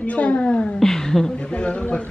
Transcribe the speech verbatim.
अच्छा